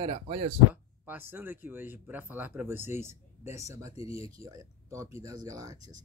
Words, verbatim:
Galera, olha só, passando aqui hoje para falar para vocês dessa bateria aqui, olha, top das galáxias.